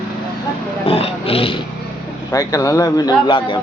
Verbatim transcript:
Cycle હલાવીને લાગે.